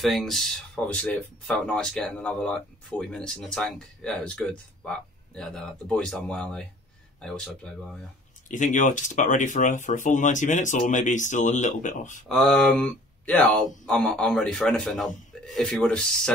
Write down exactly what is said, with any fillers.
things. Obviously, it felt nice getting another like forty minutes in the tank. Yeah, it was good. But yeah, the, the boys done well. They they also played well. Yeah. You think you're just about ready for a for a full ninety minutes, or maybe still a little bit off? Um, yeah, I'll, I'm I'm ready for anything. I'll, if you would have said